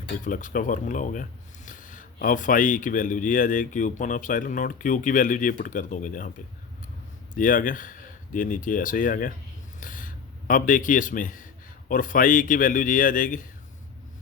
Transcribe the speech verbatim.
तो फ्लक्स का फार्मूला हो गया। अब फाई की वैल्यू ये आ जाएगी Q upon epsilon not, Q की वैल्यू ये पुट कर दोगे जहाँ पे, ये आ गया, ये नीचे ऐसे ही आ गया। अब देखिए इसमें, और फाई की वैल्यू ये आ जाएगी